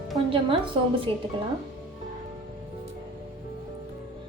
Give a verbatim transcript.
கொஞ்சமாக சோம்பு சேர்த்துக்கலாம்.